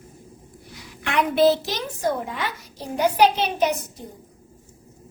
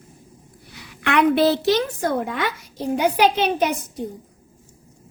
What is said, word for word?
and baking soda in the second test tube.